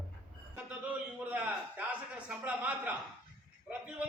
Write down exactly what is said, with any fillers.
ಇವರ ಶಾಸಕರ ಸಂಬಳ ಮಾತ್ರ ಪ್ರತಿ